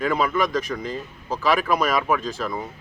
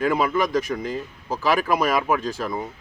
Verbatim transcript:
నేను మండల అధ్యక్షుడిని. ఒక కార్యక్రమం ఏర్పాటు చేశాను.